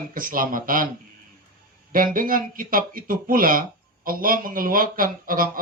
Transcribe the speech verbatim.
keselamatan. Dan dengan kitab itu pula Allah mengeluarkan orang